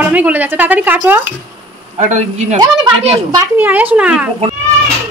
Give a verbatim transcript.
গরমে গলে যাচ্ছে, তাড়াতাড়ি কাটো। আরেকটা বাটি বাটি নিয়ে আসো না।